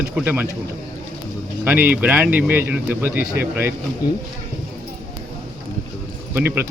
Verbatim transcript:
పంచుకుంటే మంచిగా ఉంటుంది. కానీ ఈ బ్రాండ్ ఇమేజ్ను దెబ్బతీసే ప్రయత్నం కొన్ని ప్రతి